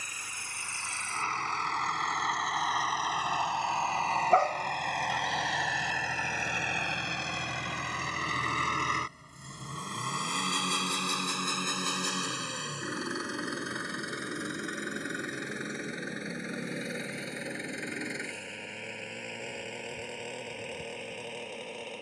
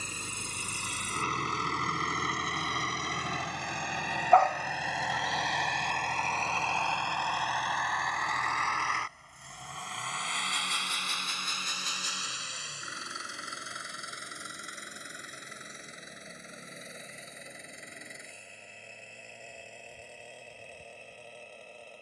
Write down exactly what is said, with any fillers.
(no speech)